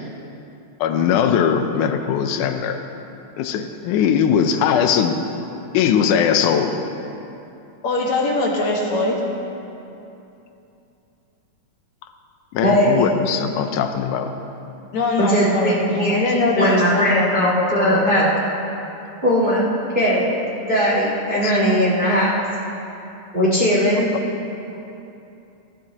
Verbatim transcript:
another medical examiner and said, hey, he was high as an eagle's asshole. Oh, you're talking about George Floyd? Man, what was I'm talking about? No, no, just here, one hour ago, back, home, okay, daddy, and honey in the house, with children.